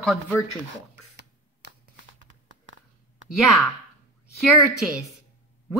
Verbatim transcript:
called VirtualBox. Yeah, here it is.